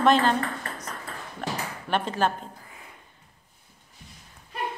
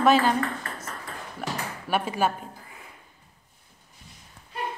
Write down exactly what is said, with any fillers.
Sabay namin. Lapit-lapit.